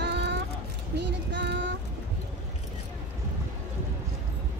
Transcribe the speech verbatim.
見るか